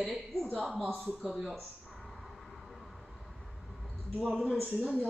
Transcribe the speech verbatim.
burada mahsur kalıyor. Duvarların arasından